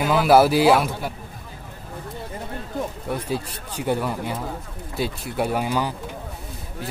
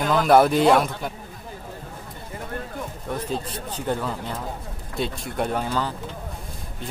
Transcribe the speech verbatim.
Memang dah ada yang tu kan. Terus stage tiga doang ni ha. Stage tiga doang memang